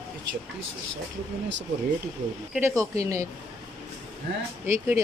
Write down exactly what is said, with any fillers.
छत्तीस सौ साठ रुपये ने सब रेट ही कोई केड़े कोकी ने हैं एक